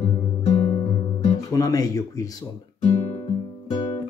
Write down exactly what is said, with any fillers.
Suona meglio qui il Sol.